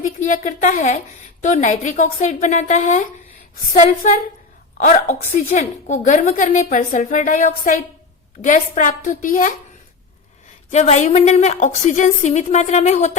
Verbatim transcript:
प्रतिक्रिया करता है तो नाइट्रिक ऑक्साइड बनाता है। सल्फर और ऑक्सीजन को गर्म करने पर सल्फर डाइऑक्साइड गैस प्राप्त होती है। जब वायुमंडल में ऑक्सीजन सीमित मात्रा में होता